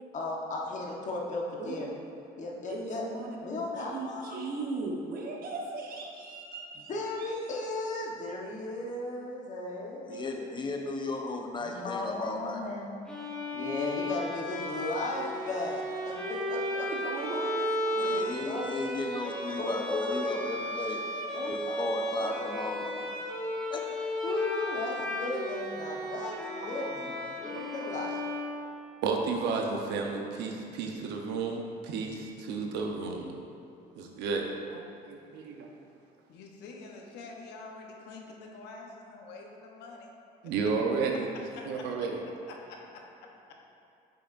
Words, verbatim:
Uh, I've had a tour built for there. Yeah, yeah, yeah. Bill got money. Where is he? There he is. There he is. He in, he in New York overnight. Staying up all night. Yeah, he got to get his life back. Well, he, he ain't getting no sleep out there. He's up every day till four or five in the morning. Multiviral family, peace, peace to the room, peace to the room. It's good. You see in the chat, he already clinking the glasses and waving the money. You already, you already.